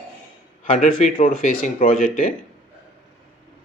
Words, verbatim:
Hundred feet road facing ప్రాజెక్టే.